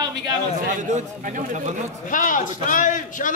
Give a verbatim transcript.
אחד, שתיים, שלוש.